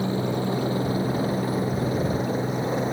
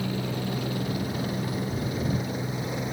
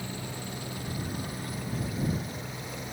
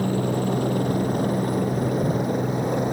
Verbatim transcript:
(no speech)